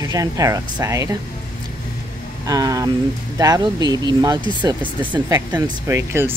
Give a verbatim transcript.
hydrogen peroxide. Um, that'll be the multi-surface disinfectant spray kills